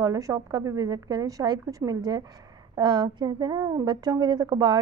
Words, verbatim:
वाला शॉप का भी विज़िट करें, शायद कुछ मिल जाए। आ, कहते हैं ना बच्चों के लिए तो कबाड़